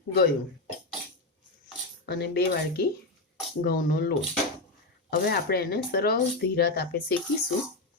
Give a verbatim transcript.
ગયું અને બે વાડકી ઘઉંનો લોટ. હવે આપણે એને સરસ ધીરા તાપે શેકીશું.